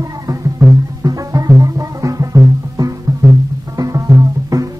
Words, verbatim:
(no speech)